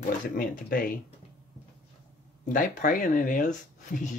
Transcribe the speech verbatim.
Was it meant to be? They praying it is.